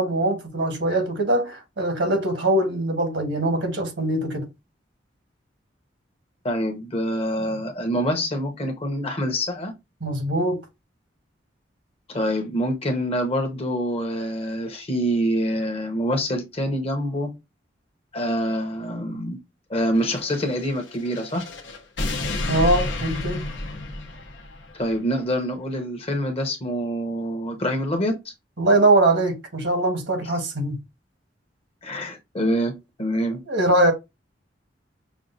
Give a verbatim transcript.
وعنف في العشوائيات وكده، آه، خلته يتحول لبلطجي، يعني هو ما كانش اصلا نيته كده. طيب آه، الممثل ممكن يكون أحمد السقا. مظبوط. طيب ممكن برضو آه، في آه، ممثل تاني جنبه، آه، آه، من الشخصيات القديمة الكبيرة صح؟ اه ممكن. طيب نقدر نقول الفيلم ده اسمه إبراهيم الأبيض؟ الله ينور عليك، ما شاء الله مستواك اتحسن. تمام تمام. ايه رايك؟